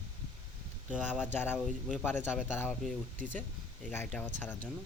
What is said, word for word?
তো আবার যারা ওই ওই পারে যাবে তারা আবার উঠতেছে এই গাড়িটা আবার ছাড়ার জন্য।